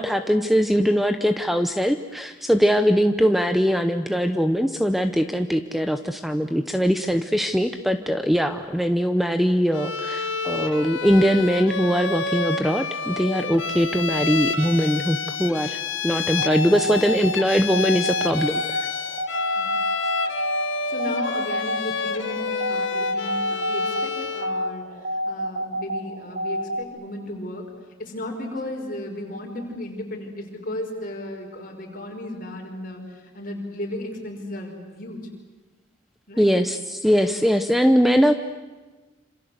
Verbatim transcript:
happens is you do not get house help. So they are willing to marry unemployed women so that they can take care of the family. It's a very selfish need, but uh, yeah, when you marry uh, um, Indian men who are working abroad, they are okay to marry women who, who are not employed because for them, employed woman is a problem. So now again, if even if we are, if we uh, we expect our uh, maybe uh, we expect women to work, it's not because uh, we want them to be independent. It's because the uh, the economy is bad and the and the living expenses are huge, right? Yes, yes, yes. And men are